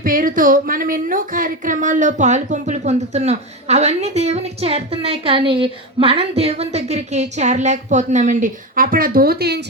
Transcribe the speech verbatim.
పేరుతో మనం ఎన్నో కార్యక్రమాల్లో పాలు పంపులు పొందుతున్నాం. అవన్నీ దేవునికి చేరుతున్నాయి, కానీ మనం దేవుని దగ్గరికి చేరలేకపోతున్నామండి. అప్పుడు ఆ దూత ఏం